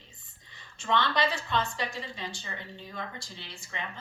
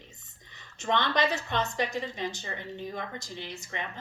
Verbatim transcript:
Drawn by the prospect of adventure and new opportunities, Grandpa